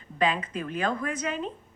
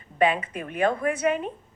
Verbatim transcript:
Bank দেউলিয়াও হয়ে যায়নি।